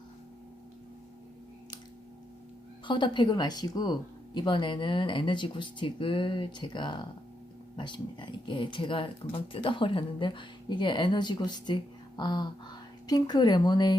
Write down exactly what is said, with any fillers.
파우더팩을 마시고 이번에는 에너지 고스틱을 제가 마십니다. 이게 제가 금방 뜯어버렸는데 이게 에너지 고스틱 아 핑크 레모네이드